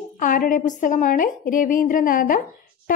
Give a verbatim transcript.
ആരുടെ പുസ്തകമാണ്? രവീന്ദ്രനാഥ